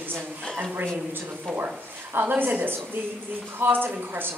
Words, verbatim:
and, and bringing them to the fore. Uh, let me say this, the, the cost of incarceration